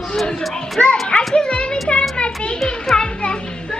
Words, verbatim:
Look, I can literally count my baby and time the